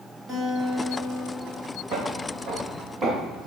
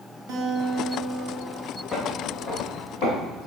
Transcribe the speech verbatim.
(no speech)